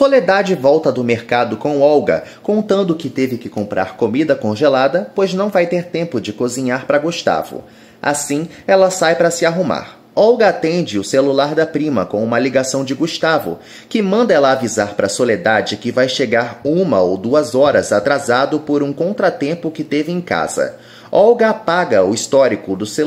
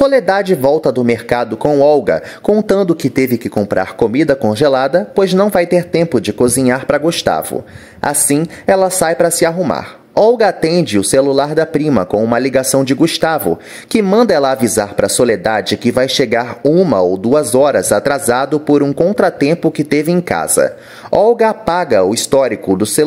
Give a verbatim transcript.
Soledade volta do mercado com Olga, contando que teve que comprar comida congelada, pois não vai ter tempo de cozinhar para Gustavo. Assim, ela sai para se arrumar. Olga atende o celular da prima com uma ligação de Gustavo, que manda ela avisar para Soledade que vai chegar uma ou duas horas atrasado por um contratempo que teve em casa. Olga apaga o histórico do celular